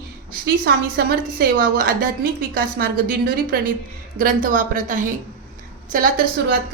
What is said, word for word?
श्री स्वामी समर्थ सेवा व आध्यात्मिक विकास मार्ग दिंडोरी प्रणीत ग्रंथ वापरत आहे. चला तर सुरुवात